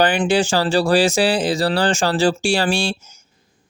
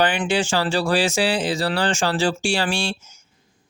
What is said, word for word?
পয়েন্টে সংযোগ হয়েছে, এজন্য সংযোগটি আমি